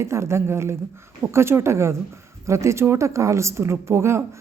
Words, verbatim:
అయితే అర్థం కాలేదు. ఒక్కచోట కాదు, ప్రతి చోట కాలుస్తున్నారు, పొగ